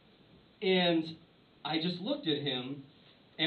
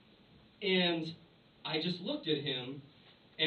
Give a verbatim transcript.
And I just looked at him,